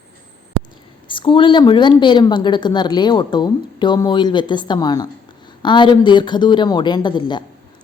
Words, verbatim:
സ്കൂളിലെ മുഴുവൻ പേരും പങ്കെടുക്കുന്ന റിലേ ഓട്ടവും ടോമോയിൽ വ്യത്യസ്തമാണ്. ആരും ദീർഘദൂരം ഓടേണ്ടതില്ല.